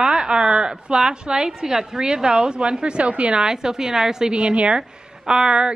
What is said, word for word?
Our flashlights, we got three of those, one for Sophie and I. Sophie and I are sleeping in here. Our